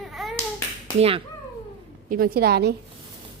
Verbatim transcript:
เนี่ยกินมังชิดานี่